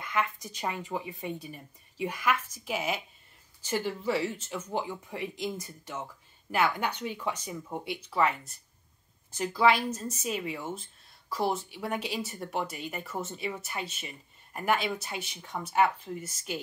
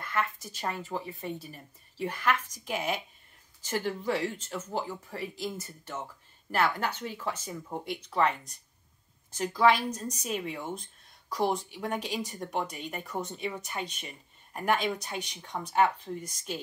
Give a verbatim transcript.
have to change what you're feeding them. You have to get to the root of what you're putting into the dog. Now, and that's really quite simple, it's grains. So grains and cereals cause, when they get into the body, they cause an irritation. And that irritation comes out through the skin.